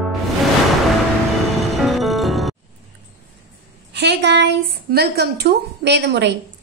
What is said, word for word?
Hey guys, welcome to Vedamurai.